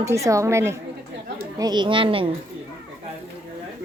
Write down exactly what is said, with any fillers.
ที่สองได้นี่นี่อีกงานหนึ่ง